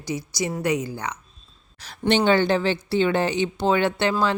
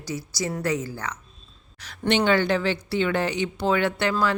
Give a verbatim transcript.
ചിന്തയില്ല. നിങ്ങളുടെ വ്യക്തിയുടെ ഇപ്പോഴത്തെ